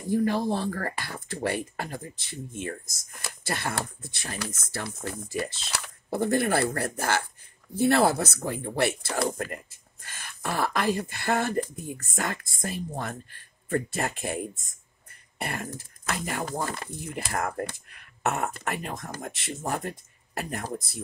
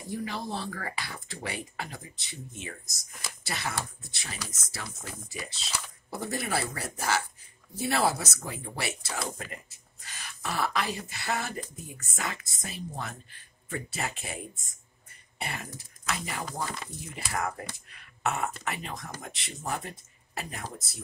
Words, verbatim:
you no longer have to wait another two years to have the Chinese dumpling dish. Well, the minute I read that, you know I wasn't going to wait to open it. Uh, I have had the exact same one for decades, and I now want you to have it. Uh, I know how much you love it, and now it's yours.